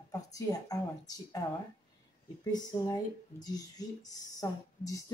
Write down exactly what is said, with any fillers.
à partir ya awa ti awa epesi ngai dix-huit cent dix-neuf